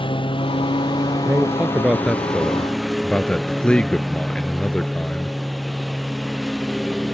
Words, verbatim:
Well, we'll talk about that, uh, about that colleague of mine another time.